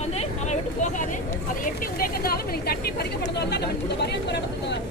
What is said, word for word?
வந்து நம்ம விட்டு போகாது. அதை எட்டி உடைக்கிறதாலும் தட்டி பறிக்கப்படுறதால தான் நம்ம இந்த மரியாதை